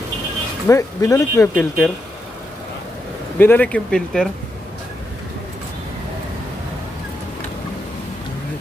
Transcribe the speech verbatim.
May, binalik mo yung filter? Binalik yung filter?